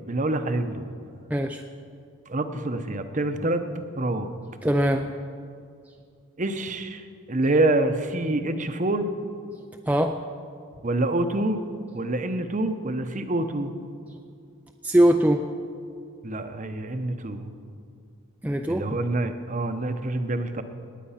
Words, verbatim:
اللي اقول لك عليهم دول. ماشي. رابطه ثلاثيه بتعمل ثلاث روابط. تمام. اتش اللي هي سي اتش أربعة اه ولا او اتنين ولا ان اتنين ولا سي او اتنين؟ سي او اتنين. لا هي ان اتنين. ان اتنين اللي هو النايت اه النيتروجين بيعمل ثلاث